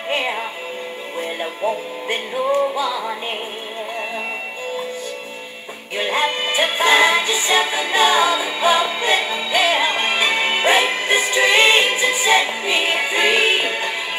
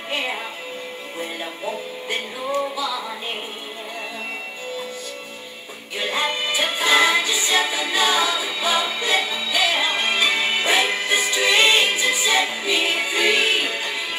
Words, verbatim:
Well, I won't be no one else. You'll have to find yourself another puppet, yeah. Break the strings and set me free.